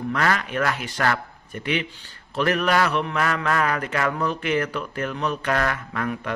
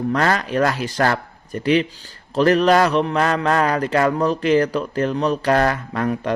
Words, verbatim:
ma ila hisab. Jadi qulillahumma malikal mulki tu'til mulka man